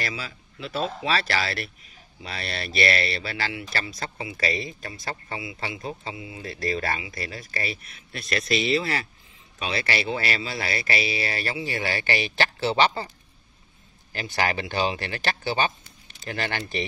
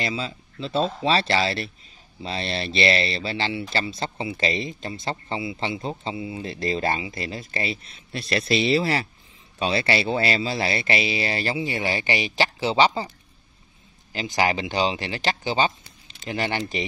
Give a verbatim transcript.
em á, nó tốt quá trời đi, mà về bên anh chăm sóc không kỹ, chăm sóc không phân thuốc không đều đặn thì nó cây nó sẽ suy yếu ha. Còn cái cây của em á là cái cây giống như là cái cây chắc cơ bắp á, em xài bình thường thì nó chắc cơ bắp, cho nên anh chị